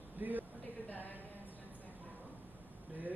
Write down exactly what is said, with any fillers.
Do you take a diet and stuff like that? Do you